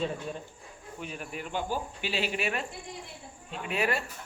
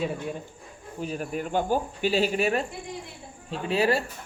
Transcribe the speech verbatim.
पूजेला दे रे पूजेला दे रे बाबू पिले इकडे रे इकडे रे